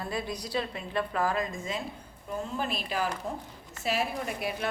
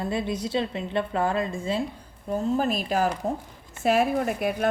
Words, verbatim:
வந்து digital பிரிண்டில் floral design ரொம்ப நீட்டாக இருக்கும். சாரியோட கேட்லாக்